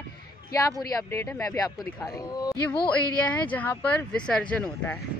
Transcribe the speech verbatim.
क्या पूरी अपडेट है मैं भी आपको दिखा रही हूँ। ये वो एरिया है जहाँ पर विसर्जन होता है।